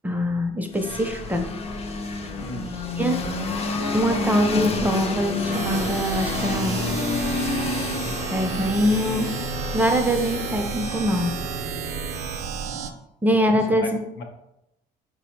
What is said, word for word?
ah, específica, tinha uma tal de prova chamada, acho que era desenho, não era desenho técnico não, nem era desenho.